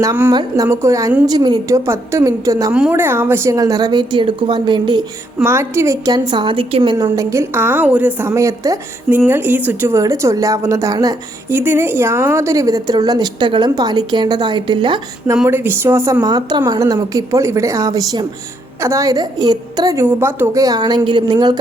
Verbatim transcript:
നമ്മൾ നമുക്കൊരു അഞ്ച് മിനിറ്റോ പത്ത് മിനിറ്റോ നമ്മുടെ ആവശ്യങ്ങൾ നിറവേറ്റിയെടുക്കുവാൻ വേണ്ടി മാറ്റിവെക്കാൻ സാധിക്കുമെന്നുണ്ടെങ്കിൽ ആ ഒരു സമയത്ത് നിങ്ങൾ ഈ സ്വിച്ച് വേർഡ് ചൊല്ലാവുന്നതാണ്. ഇതിന് യാതൊരു വിധത്തിലുള്ള നിഷ്ഠകളും പാലിക്കേണ്ടതായിട്ടില്ല. നമ്മുടെ വിശ്വാസം മാത്രമാണ് നമുക്കിപ്പോൾ ഇവിടെ ആവശ്യം. അതായത് എത്ര രൂപ തുകയാണെങ്കിലും നിങ്ങൾക്ക്